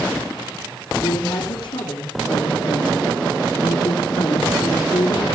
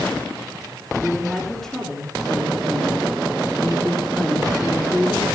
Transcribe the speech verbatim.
You would have no trouble.